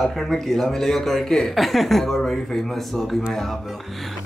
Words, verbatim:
झारखंड में केला मिलेगा करके I got very famous, so अभी मैं यहाँ पे हूँ।